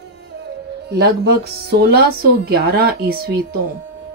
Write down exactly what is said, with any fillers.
ਲਗਭਗ सोलह सौ ग्यारह ईस्वी तो